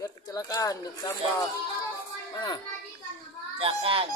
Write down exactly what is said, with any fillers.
Kecelakaan ditambah mana? Kecelakaan.